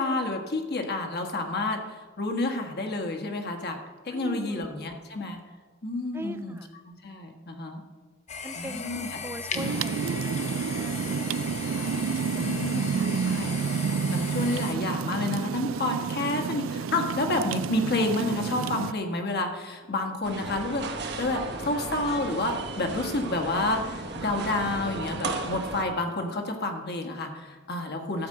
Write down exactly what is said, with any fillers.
หรือแบบขี้เกียจอ่านเราสามารถรู้เนื้อหาได้เลยใช่ไหมคะจากเทคโนโลยีเหล่าเนี้ยใช่ไหมอืใช่มค่ะๆใช่ๆอะฮะมันเป็นอืมตัวช่วยในใช่ๆมันช่วยได้หลายอย่างมากเลยนะคะทั้งพอดแคสต์อันนี้อ้าวแล้วแบบนี้มีเพลงไหมคะชอบฟังเพลงไหมเวลาบางคนนะคะรู้สึกแล้วแบบเศร้าๆหรือว่าแบบรู้สึกแบบว่าดาวน์ๆอย่างเงี้ยแบบหมดไฟบางคนเขาจะฟังเพลงอะค่ะอาแล้วคุณล่ะ